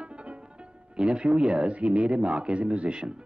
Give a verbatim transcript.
In a few years, he made a mark as a musician.